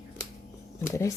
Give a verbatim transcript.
I'm gonna